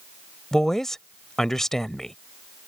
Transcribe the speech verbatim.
Boys, understand me.